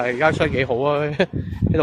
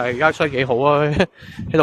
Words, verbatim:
係間西幾好啊，喺度